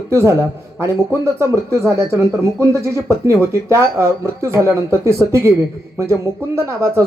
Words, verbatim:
मृत्यू झाला आणि मुकुंदचा मृत्यू झाल्याच्या नंतर मुकुंदची जी पत्नी होती त्या मृत्यू झाल्यानंतर ती सती गेली. म्हणजे मुकुंद नावाचा